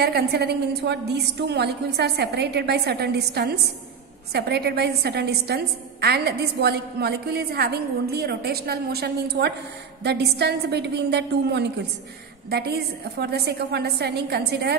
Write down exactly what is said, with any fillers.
We are considering means what? These two molecules are separated by certain distance, separated by certain distance, and this molecule is having only a rotational motion means what? The distance between the two molecules. That is, for the sake of understanding, consider